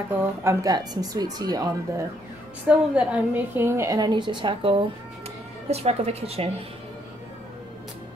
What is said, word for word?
I've got some sweet tea on the stove that I'm making, and I need to tackle this wreck of a kitchen.